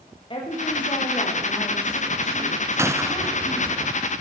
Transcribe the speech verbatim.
Everything's all right now.